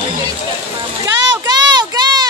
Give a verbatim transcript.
Go, go, go!